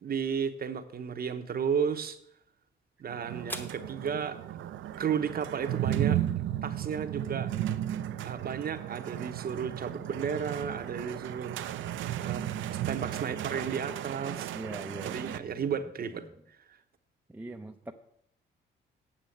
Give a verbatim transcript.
ditembakin meriam terus. Dan yang ketiga, kru di kapal itu banyak, tasnya juga uh, banyak, ada disuruh cabut bendera, ada disuruh uh, tembak sniper yang di atas. Iya, iya. Jadi ya ribet, ribet. Iya, mantap.